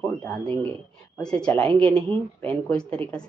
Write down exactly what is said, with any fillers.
को डाल देंगे। वैसे चलाएंगे नहीं, पेन को इस तरीक़े से